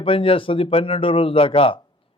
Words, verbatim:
పని చేస్తుంది పన్నెండో రోజు దాకా.